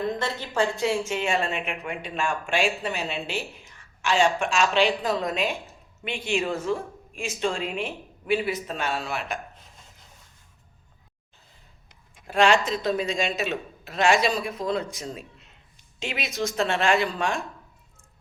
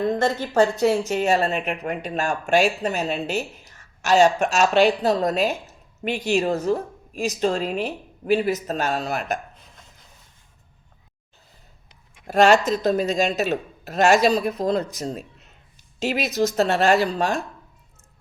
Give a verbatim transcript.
అందరికీ పరిచయం చేయాలనేటటువంటి నా ప్రయత్నమేనండి. ఆ ప్రయత్నంలోనే మీకు ఈరోజు ఈ స్టోరీని వినిపిస్తున్నాను అన్నమాట. రాత్రి తొమ్మిది గంటలు రాజమ్మకి ఫోన్ వచ్చింది. టీవీ చూస్తున్న రాజమ్మ